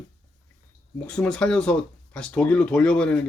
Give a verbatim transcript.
목숨을 살려서 다시 독일로 돌려보내는 게